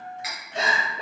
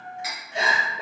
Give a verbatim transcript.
(no speech)